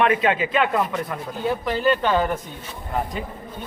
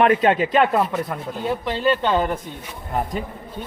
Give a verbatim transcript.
हमारे क्या क्या क्या काम परेशानी बताइए। ये पहले का है रसीद। हाँ ठीक ठीक